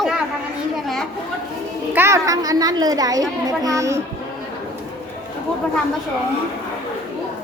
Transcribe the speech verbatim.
ก้าวทางอันนี้ใช่ไหมก้าวทางอันนั้นเลยใดนาทีพระพุทธพระธรรมพระสงฆ์